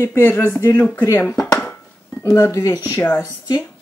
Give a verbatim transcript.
Теперь разделю крем на две части.